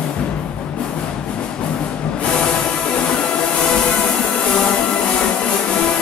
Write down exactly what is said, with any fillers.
(no speech)